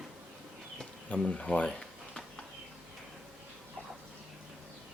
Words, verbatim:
น้ำมันหอย